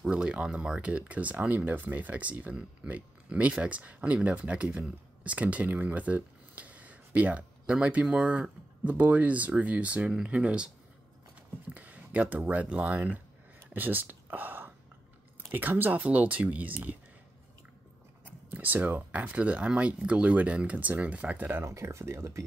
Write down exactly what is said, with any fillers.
really on the market, because I don't even know if Mafex even make Mafex. I don't even know if N E C even is continuing with it. But yeah, there might be more The Boys review soon. Who knows? Got the Red Line. It's just uh, it comes off a little too easy. So after that, I might glue it in, considering the fact that I don't care for the other piece.